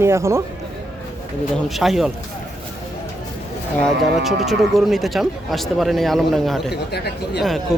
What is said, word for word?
এখনো দেখুন শাহিওয়াল, যারা ছোট ছোট গরু নিতে চান আসতে পারেন এই আলমডাঙ্গা হাটে। হ্যাঁ, খুব